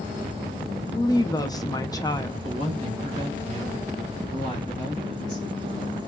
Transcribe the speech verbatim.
Leave us, my child, what can prevent you? Life and opiates.